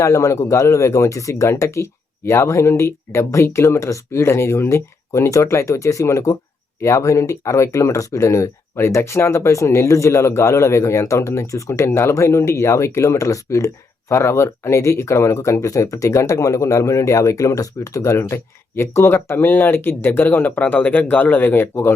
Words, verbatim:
మనకు గాలుల వేగం వచ్చేసి గంటకి యాభై నుండి డెబ్బై కిలోమీటర్ స్పీడ్ అనేది ఉంది. కొన్ని చోట్ల అయితే వచ్చేసి మనకు యాభై నుండి అరవై కిలోమీటర్ స్పీడ్ అనేది. మరి దక్షిణ ఆంధ్రప్రదేశ్ నెల్లూరు జిల్లాలో గాలుల వేగం ఎంత ఉంటుందని చూసుకుంటే నలభై నుండి యాభై కిలోమీటర్ల స్పీడ్ ఫర్ అవర్ అనేది ఇక్కడ మనకు కనిపిస్తుంది. ప్రతి గంటకు మనకు నలభై నుండి యాభై కిలోమీటర్ స్పీడ్తో గాలులు ఉంటాయి. ఎక్కువగా తమిళనాడుకి దగ్గరగా ఉన్న ప్రాంతాల దగ్గర గాలుల వేగం ఎక్కువగా